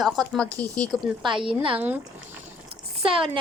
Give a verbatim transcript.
Ako't maghihigop na tayo ng sauna.